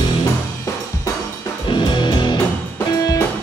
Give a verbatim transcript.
(no speech)